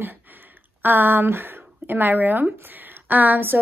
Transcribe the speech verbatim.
um, in my room. Um, so